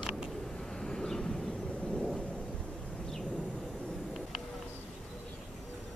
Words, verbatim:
(no speech)